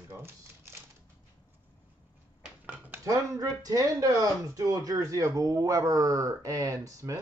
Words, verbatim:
Goes. Tundra Tandems, dual jersey of Weber and Smith.